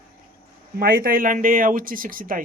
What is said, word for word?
माहीताई लांडे या उच्च शिक्षित आहेत.